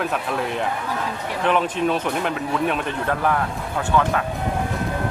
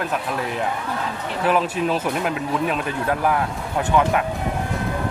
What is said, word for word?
เป็นสัตว์ทะเลอ่ะเธอลองชิมตรงส่วนที่มันเป็นวุ้นยังมันจะอยู่ด้านล่างเอาช้อนตัก